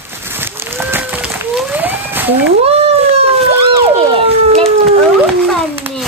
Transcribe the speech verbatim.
Whoa! Let's open it.